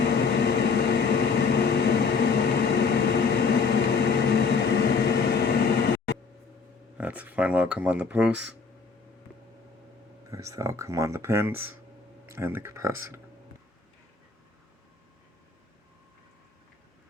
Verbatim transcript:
That's the final outcome on the posts. There's the outcome on the pins and the capacitor.